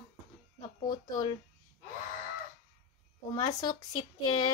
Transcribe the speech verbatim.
naputol. Pumasok si Tia